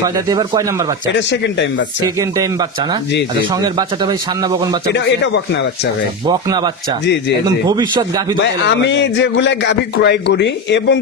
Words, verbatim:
ছয়টাতে এবার কয় নাম্বার বাচ্চা? এটা সেকেন্ড টাইম বাচ্চা। সেকেন্ড টাইম বাচ্চা না? জি জি। সঙ্গের বাচ্চাটা ভাই সান্না বকন বাচ্চা? এটা এটা বকনা বাচ্চা ভাই। বকনা বাচ্চা। জি জি। একদম ভবিষ্যৎ গাভী। ভাই আমি যেগুলা গাভী ক্রয় করি এবং